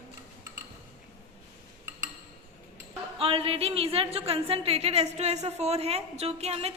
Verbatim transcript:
already measured जो concentrated H two S O four है, जो कि हमें